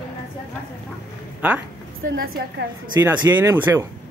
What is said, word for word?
¿Ah? ¿Usted nació acá? Sí, sí nací ahí en el museo.